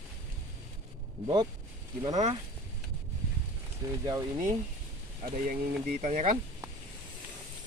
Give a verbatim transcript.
Bob, gimana? Sejauh ini ada yang ingin ditanyakan?